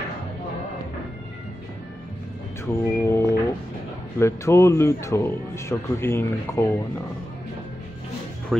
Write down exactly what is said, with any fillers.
to little little食品コーナー。